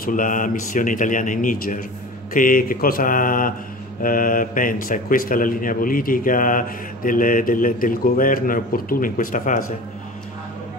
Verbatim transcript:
Sulla missione italiana in Niger, che, che cosa eh, pensa? È questa la linea politica del, del, del governo? È opportuno in questa fase?